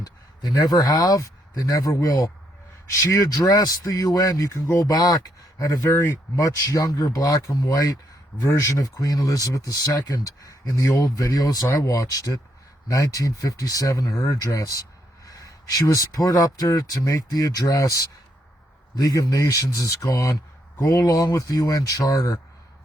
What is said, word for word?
They never have, they never will. She addressed the U N. You can go back at a very much younger black and white version of Queen Elizabeth the Second in the old videos. I watched it. nineteen fifty-seven, her address. She was put up there to make the address. League of Nations is gone. Go along with the U N Charter.